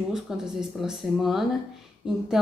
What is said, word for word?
quantas vezes pela semana. Então,